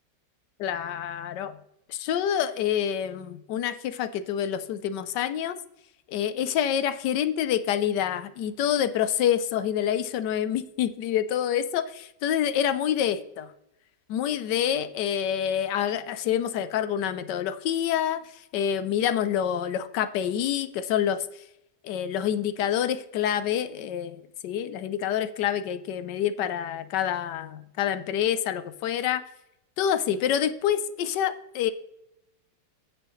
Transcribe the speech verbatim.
Claro. Yo, eh, una jefa que tuve en los últimos años, eh, ella era gerente de calidad y todo de procesos y de la ISO nueve mil y de todo eso. Entonces era muy de esto, muy de eh, haga- llevemos a cargo una metodología, eh, miramos lo- los K P I, que son los, eh, los indicadores clave, eh, ¿sí? Los indicadores clave que hay que medir para cada, cada empresa, lo que fuera todo así, pero después ella, eh,